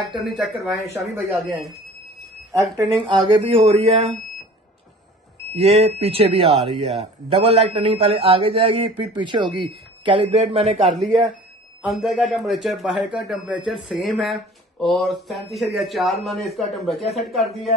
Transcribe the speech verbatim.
Turning check करवाएं। शामी भाई आगे आए। एग टर्निंग आगे भी हो रही है, ये पीछे भी आ रही है। डबल एग टर्निंग पहले आगे जाएगी फिर पीछे होगी। कैलिब्रेट मैंने कर लिया। अंदर का टेम्परेचर बाहर का टेम्परेचर सेम है और सैंतीस या चार मैंने इसका टेम्परेचर सेट कर दिया है।